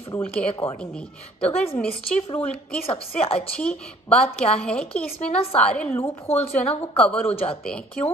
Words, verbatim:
Rule के accordingly. तो guys mischief rule की सबसे अच्छी बात क्या है कि इसमें ना सारे लूप होल्स जो है ना वो कवर हो जाते हैं। क्यों?